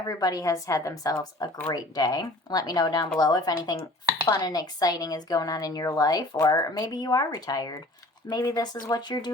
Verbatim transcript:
everybody has had themselves a great day. Let me know down below if anything fun and exciting is going on in your life, or maybe you are retired. Maybe this is what you're doing.